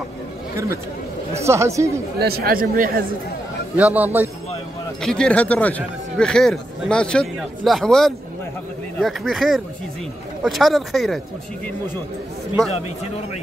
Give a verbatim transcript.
كرمت بالصحة سيدي. لا شي حاجة مليحة زيد. يلا الله كي داير هذا الراجل؟ بخير ناشط الأحوال؟ الله يحفظك لينا. ياك بخير؟ كلشي زين. وشحال الخيرات؟ كلشي كاين موجود. بسم الله مئتين وأربعين.